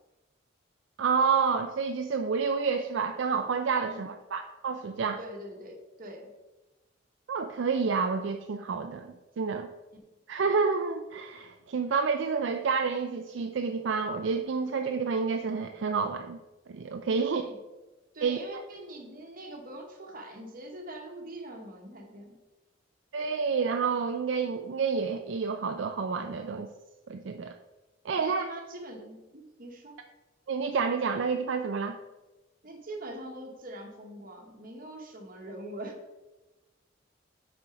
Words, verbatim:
哦，所以就是五六月是吧？刚好放假的时候是吧？放暑假。对对对对，哦，可以呀，我觉得挺好的，真的，挺方便，就是和家人一起去这个地方，我觉得冰川这个地方应该是很很好玩，我觉得我可以可对，因以，为你那个不用出海，你直接就在陆地上嘛，你看这样。对，然后应该应该也也有好多好玩的东西，我觉得。哎，那它基本，嗯你说。你你讲你讲那个地方怎么了？那基本上都是自然风光，没有什么人文。